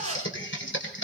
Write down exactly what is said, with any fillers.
(no speech)